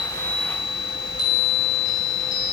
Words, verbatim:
(no speech)